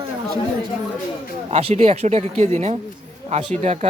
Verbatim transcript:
আশি টাকা একশো টাকা কেজি না? আশি টাকা